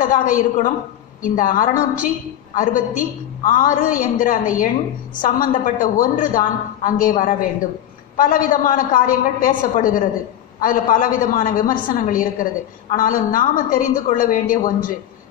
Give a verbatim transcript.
இருக்கணும். இந்த அறுநூற்றி அறுபத்தி ஆறு என்கிற அந்த எண் சம்பந்தப்பட்ட ஒன்று தான் அங்கே வர வேண்டும். பலவிதமான காரியங்கள் பேசப்படுகிறது, அதில் பலவிதமான விமர்சனங்கள் இருக்கிறது. ஆனாலும் நாம தெரிந்து கொள்ள வேண்டிய ஒன்று,